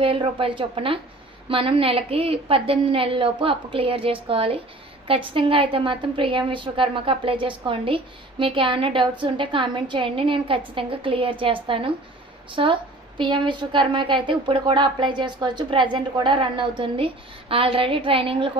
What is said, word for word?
వేల రూపాయల చొప్పున మనం నెలకి పద్దెనిమిది నెలల లోపు అప్పు క్లియర్ చేసుకోవాలి. ఖచ్చితంగా అయితే మాత్రం ప్రియం విశ్వకర్మకు అప్లై చేసుకోండి. మీకు ఏమైనా డౌట్స్ ఉంటే కామెంట్ చేయండి, నేను ఖచ్చితంగా క్లియర్ చేస్తాను. సో పిఎం విశ్వకర్మకి అయితే ఇప్పుడు కూడా అప్లై చేసుకోవచ్చు. ప్రజెంట్ కూడా రన్ అవుతుంది. ఆల్రెడీ ట్రైనింగ్లు